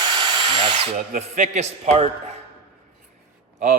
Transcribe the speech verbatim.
And that's uh, the thickest part of